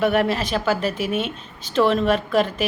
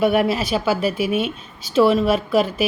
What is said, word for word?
बघा मी अशा पद्धतीने स्टोन वर्क करते.